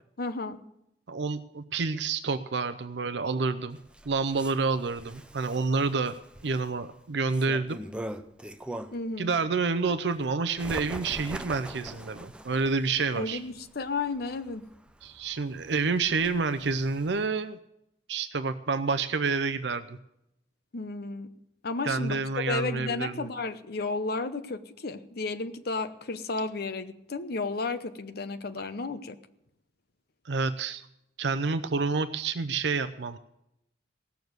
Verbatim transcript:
Hı hı. On, pil stoklardım, böyle alırdım. Lambaları alırdım. Hani onları da yanıma gönderirdim. Flapping Bird, take one. Hı hı. Giderdim evimde oturdum ama şimdi evim şehir merkezinde mi? Öyle de bir şey Evet var. işte aynı evet. Şimdi evim şehir merkezinde, işte bak ben başka bir eve giderdim. Hmm. Ama şimdi Kendi başka evime bir eve gidene gelmeyebilirdim. kadar yollar da kötü ki. Diyelim ki daha kırsal bir yere gittin. Yollar kötü gidene kadar ne olacak? Evet. Kendimi korumak için bir şey yapmam